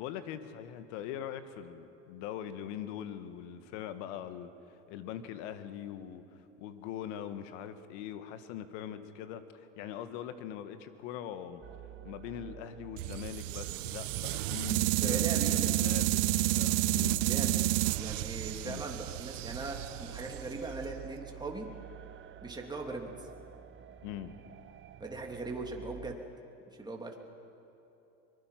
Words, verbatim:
بقول لك ايه، انت صحيح انت ايه رأيك في الدوري اليومين دول والفرق بقى ال- البنك الاهلي و- والجونة ومش عارف ايه، وحاسس ان بيراميدز كده، يعني قصدي اقول لك ان ما بقتش الكورة ما بين الاهلي والزمالك بس، لا بقى في إعلامي بتنافس. جامد يعني فعلا. بقى الناس يعني انا من الحاجات الغريبه انا لقيت اتنين صحابي بيشجعوا بيراميدز، امم فدي حاجه غريبه ويشجعوه بجد، مش اللي هو بقى